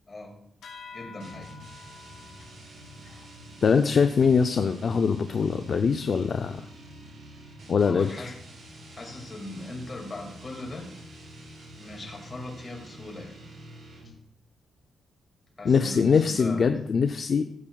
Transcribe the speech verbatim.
اه، جدا حقيقي. طب انت شايف مين يصل اللي ياخد البطولة، باريس ولا ولا والله الانتر؟ حاسس حاسس ان انتر بعد كل ده مش هتفرط فيها بسهولة يعني. حاسس ان نفسي نفسي لسه. بجد نفسي